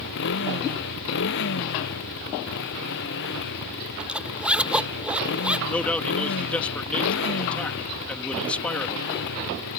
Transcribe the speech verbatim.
No doubt he knows the desperate nature of the attack and would inspire them.